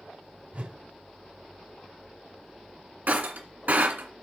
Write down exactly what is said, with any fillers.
(no speech)